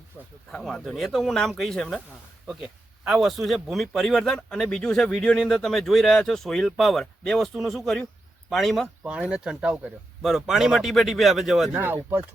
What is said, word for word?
હા વાંધો નહીં, એ તો હું નામ કહીશ એમને. ઓકે, આ વસ્તુ છે ભૂમિ પરિવર્તન અને બીજું છે વિડીયોની અંદર તમે જોઈ રહ્યા છો સોઇલ પાવર. બે વસ્તુનું શું કર્યું? પાણીમાં પાણીને છંટાવ કર્યો. બરોબર, પાણીમાં ટીપે ટીપે આપણે જવા દીધું ઉપર.